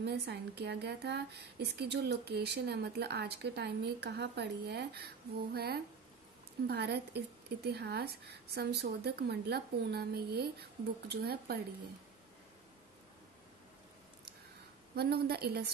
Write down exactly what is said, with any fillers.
में साइन किया गया था। इसकी जो लोकेशन है मतलब आज के टाइम में कहाँ पड़ी है वो है भारत इतिहास संशोधक मंडला पूना में ये बुक जो है पड़ी है। One of the